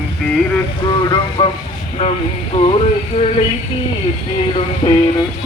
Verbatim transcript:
திருக்குடும்பம் நம் குறைகளை தீர்த்திடும் திரு